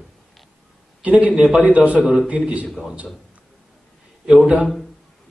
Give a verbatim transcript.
किनकि नेपाली दर्शकहरू तीन किसिमका हुन्छन्। एउटा